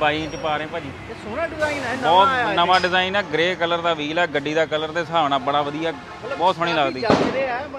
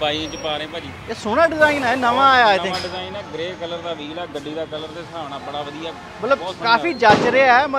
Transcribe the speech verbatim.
ਬਾਈ inch ਪਾ ਰਹੇ ਭਾਜੀ। ਇਹ ਸੋਹਣਾ ਡਿਜ਼ਾਈਨ ਹੈ, ਨਵਾਂ ਆਇਆ ਨਵਾਂ ਡਿਜ਼ਾਈਨ ਹੈ, ਗ੍ਰੇ ਕਲਰ ਦਾ ਵੀਲ ਹੈ, ਗੱਡੀ ਦਾ ਕਲਰ ਦੇ ਹਿਸਾਬ ਨਾਲ ਬੜਾ ਵਧੀਆ, ਬਹੁਤ ਸੋਹਣਾ ਲੱਗਦਾ, ਕਾਫੀ ਜੱਜ ਰਿਹਾ ਹੈ।